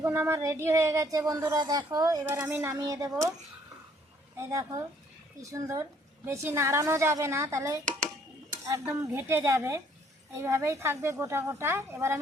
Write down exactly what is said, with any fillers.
এখন আমার রেডি হয়ে গেছে বন্ধুরা, দেখো এবার আমি নামিয়ে দেব। এই দেখো কি সুন্দর, বেশি নাড়ানো যাবে না, তাহলে একদম ঘেটে যাবে, এইভাবেই থাকবে গোটা গোটা। এবার আমি